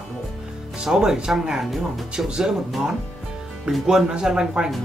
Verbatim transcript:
độ sáu bảy trăm ngàn đến khoảng một triệu rưỡi một ngón. Bình quân nó sẽ loanh quanh